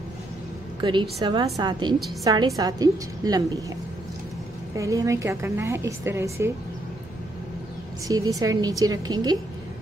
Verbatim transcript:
करीब सवा सात इंच साढ़े सात इंच लंबी है। पहले हमें क्या करना है, इस तरह से सीधी साइड नीचे रखेंगे